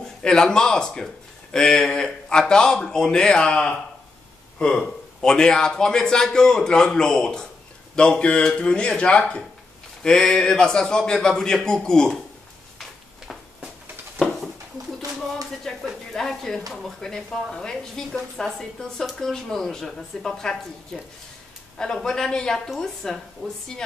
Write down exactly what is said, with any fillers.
Elon Musk. Euh, à table, on est à euh, on est à trois mètres cinquante l'un de l'autre. Donc, euh, tu veux venir, Jack? Et elle va s'asseoir, puis elle va vous dire coucou. Coucou tout le monde, c'est Jack Pot du Lac. On ne me reconnaît pas. Ouais, je vis comme ça, c'est sauf quand je mange. C'est pas pratique. Alors, bonne année à tous. Aussi,